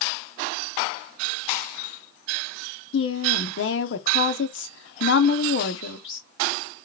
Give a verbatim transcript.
Here and there were closets, normally wardrobes.